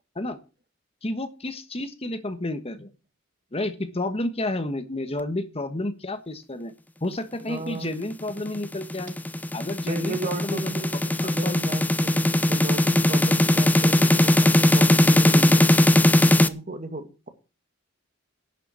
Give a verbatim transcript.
है ना, कि वो किस चीज के लिए कंप्लेन कर रहे हैं, राइट, कि प्रॉब्लम क्या है, उन्हें मेजॉरली प्रॉब्लम क्या फेस कर रहे हैं। हो सकता है कहीं कोई हाँ जेन्युइन प्रॉब्लम ही निकल के आए। अगर जेन्युइन प्रॉब्लम मेजॉरिटी होगा तो professional football solve match majority problem solve करेंगे तो वो कंपनी ग्रो ही करेगी। उनको देखो